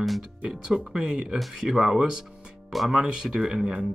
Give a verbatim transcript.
and it took me a few hours, but I managed to do it in the end.